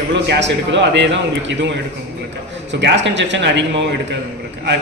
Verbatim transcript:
எவ்வளோ கேஸ் எடுக்குதோ அதே தான் உங்களுக்கு இதுவும் எடுக்கும் உங்களுக்கு. ஸோ கேஸ் கன்சப்ஷன் அதிகமாகவும் எடுக்காது உங்களுக்கு.